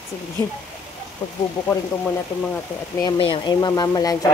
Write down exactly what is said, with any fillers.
Sige. Pagbubuko rin ko muna itong mga to. At maya maya ay mamamalansya.